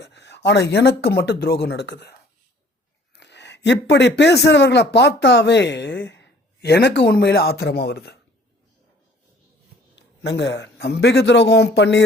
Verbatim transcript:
ஆனால் எனக்கு மட்டும் துரோகம் நடக்குது. இப்படி பேசுகிறவர்களை பார்த்தாவே எனக்கு உண்மையில் ஆத்திரமாக வருது. நாங்கள் நம்பிக்கை துரோகம் பண்ணி